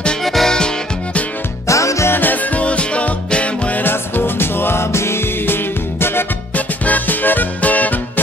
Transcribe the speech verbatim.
también es justo que mueras junto a mí.